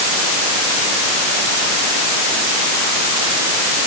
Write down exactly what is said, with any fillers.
(no speech)